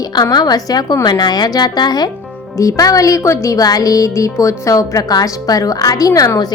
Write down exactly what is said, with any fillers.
अमावस्या को मनाया जाता है। दीपावली को दिवाली, दीपोत्सव, प्रकाश पर्व आदि नामों से